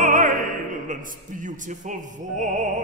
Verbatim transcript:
Silence, beautiful voice.